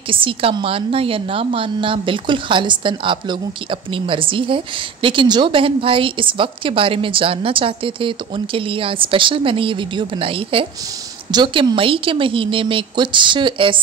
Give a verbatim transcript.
किसी का मानना या ना मानना बिल्कुल खालिस्तन आप लोगों की अपनी मर्ज़ी है, लेकिन जो बहन भाई इस वक्त के बारे में जानना चाहते थे तो उनके लिए आज स्पेशल मैंने ये वीडियो बनाई है, जो कि मई के महीने में कुछ ऐसे